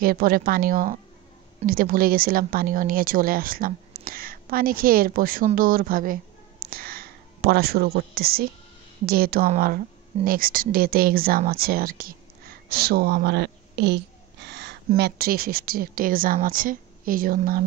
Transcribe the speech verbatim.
এরপরে পানিও নিতে ভুলে গেছিলাম, পানিও নিয়ে চলে আসলাম। পানি খেয়ে এরপর সুন্দরভাবে পড়া শুরু করতেছি, যেহেতু আমার নেক্সট ডেতে এক্সাম আছে আর কি। সো আমার এই ম্যাথ থ্রি ফিফটির একটা এক্সাম আছে, এই জন্য আমি